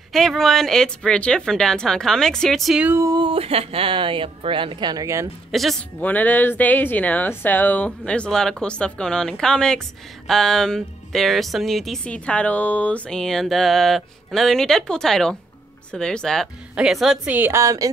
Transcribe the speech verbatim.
Hey everyone, it's Bridget from Downtown Comics here to... yep, we're on the counter again. It's just one of those days, you know, so there's a lot of cool stuff going on in comics. Um, there's some new D C titles and uh, another new Deadpool title. So there's that. Okay, so let's see. Um, in